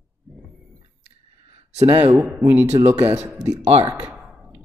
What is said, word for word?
So now we need to look at the arc.